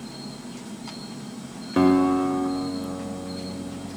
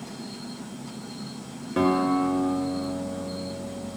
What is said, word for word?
(no speech)